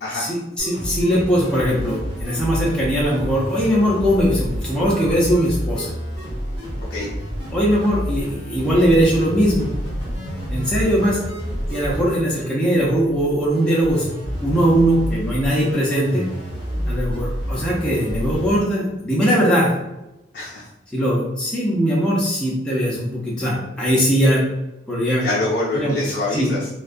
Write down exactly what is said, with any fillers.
Sí, sí, sí le puedo, por ejemplo, en esa más cercanía a lo mejor, oye mi amor, ¿cómo me supongamos que hubiera sido mi esposa? Ok. Oye mi amor, y, igual le hubiera hecho lo mismo. En serio, más, y a lo mejor en la cercanía, y a lo mejor, o, o en un diálogo uno a uno, que no hay nadie presente, a lo mejor, o sea que me veo gorda, dime la verdad. Si lo, sí, mi amor, sí te ves un poquito, o sea, ahí sí ya podría. Ya luego le suavizas. Sí.